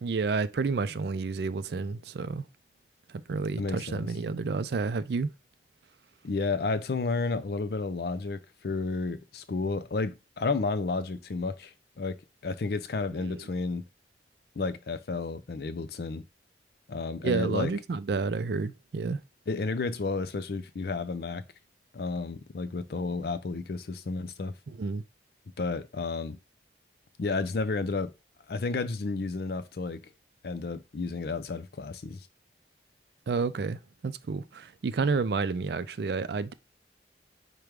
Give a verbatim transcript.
Yeah, I pretty much only use Ableton, so I haven't really That makes touched that many sense. other D A Ws. Ha- Have you? Yeah, I had to learn a little bit of Logic for school. Like, I don't mind Logic too much. Like, I think it's kind of in between like F L and Ableton. Um, and Yeah, it Logic's like not bad, I heard. Yeah. it integrates well, especially if you have a Mac, um, like with the whole Apple ecosystem and stuff. Mhm. But um, yeah, I just never ended up. I think I just didn't use it enough to like end up using it outside of classes. Oh, okay. That's cool. You kind of reminded me actually. I, I d-